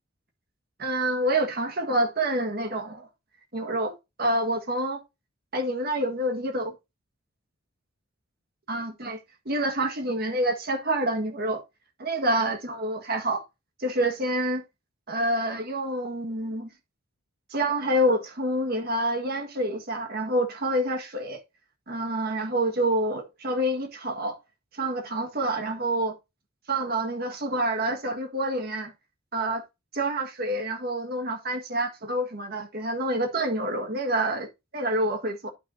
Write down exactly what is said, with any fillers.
嗯，我有尝试过炖那种牛肉，呃，我从，哎，你们那儿有没有 Lidl 啊？对，Lidl 超市里面那个切块儿的牛肉，那个就还好，就是先呃用姜还有葱给它腌制一下，然后焯一下水，嗯，然后就稍微一炒，上个糖色，然后放到那个素板儿的小绿锅里面，呃，浇上水，然后弄上番茄啊、土豆什么的，给它弄一个炖牛肉，那个那个肉我会做。